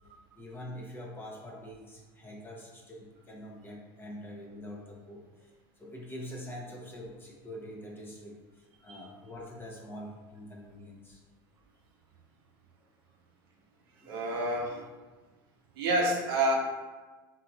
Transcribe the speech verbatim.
Even if your password leaks, hackers still cannot get enter it without the code. So it gives a sense of se- security that is like uh, worth the small inconvenience. Uh, yes, uh,